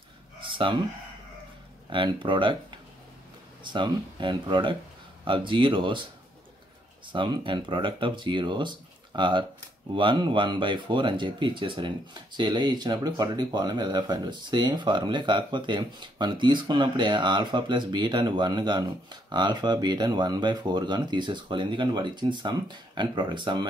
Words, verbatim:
sum and product, sum and product of zeros, sum and product of zeros are one, one by four అని చెప్పి ఇచ్చేసారండి. So ఇలా ఇచ్చినప్పుడు quadratic పాలినామ్ ఎలా find out? Same formulae, కాకపోతే మనం తీసుకున్నప్పుడే ఆల్ఫా ప్లస్ బీటాని వన్ గాను ఆల్ఫా బీటాని వన్ బై ఫోర్ గాను తీసేసుకోవాలి. ఎందుకంటే వాడు ఇచ్చిన సమ్ అండ్ ప్రోడక్ట్, సమ్